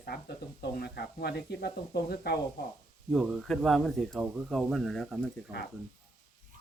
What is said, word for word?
สามตัวตรงๆนะครับงวดนี้คิดว่าตรงๆคือเก่าพ่ออยู่คิดว่ามันสิเข้าคือเก่ามันแล้วก็มันสิเข้าขึ้น